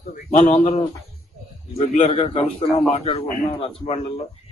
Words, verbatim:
మనం అందరం రెగ్యులర్గా కలుస్తున్నాం, మాట్లాడుకుంటున్నాం రచ్చబండల్లో.